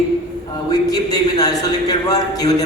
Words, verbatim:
Uh, we keep them in isolated ward.